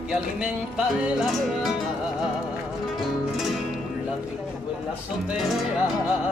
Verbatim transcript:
que alimenta el alma, un ladrillo en la azotea.